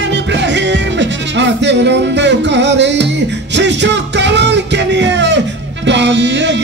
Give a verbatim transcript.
ইব্রাহিম হাতের অন্ধকারে শিশু কামালকে নিয়ে পালিয়ে